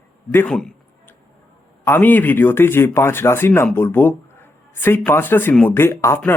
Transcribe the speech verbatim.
দেখুন, আমি এই ভিডিওতে যে পাঁচ রাশির নাম বলবো সেই পাঁচ রাশির মধ্যে আপনার